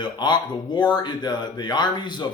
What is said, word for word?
The, uh, the war, the, the armies of